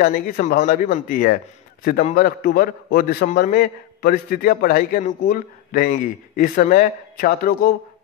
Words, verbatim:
जाने की संभावना भी बनती है। सितंबर, अक्टूबर और दिसंबर में परिस्थितियां पढ़ाई के अनुकूल रहेंगी। इस समय छात्रों को